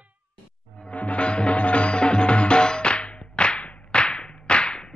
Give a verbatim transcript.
(no speech)